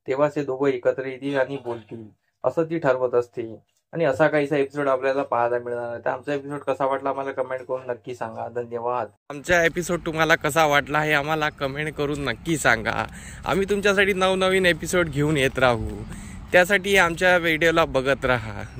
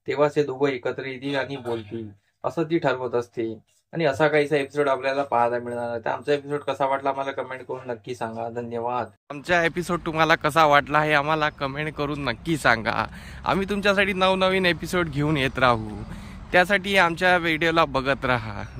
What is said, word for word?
तेव्हाच हे दोघं एकत्र येतील आणि बोलतील असं ती ठरवत असते. आणि असा काहीसा एपिसोड आपल्याला पाहायला मिळणार आहे. तर आमचा एपिसोड कसा वाटला मला कमेंट करून नक्की सांगा. धन्यवाद. आमचा एपिसोड तुम्हाला कसा वाटला हे आम्हाला कमेंट करून नक्की सांगा. आम्ही तुमच्यासाठी नवनवीन एपिसोड घेऊन येत राहू. त्यासाठी आमच्या व्हिडिओला बघत राहा.